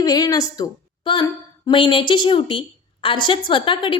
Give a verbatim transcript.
वेळ नसतो, पण महिन्याच्या शेवटी आरशात स्वतःकडे